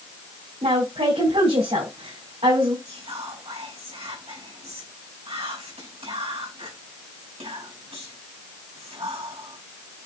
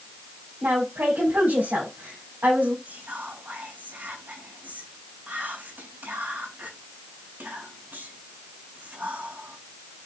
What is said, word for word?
Now, pray compose yourself. I was... It always happens after dark. Don't fall